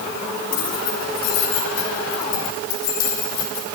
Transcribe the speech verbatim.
(no speech)